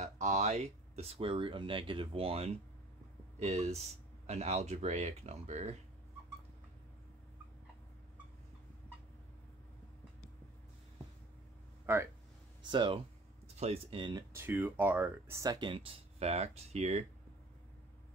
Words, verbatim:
I, the square root of negative one, is an algebraic number. Alright, so this plays into our second fact here.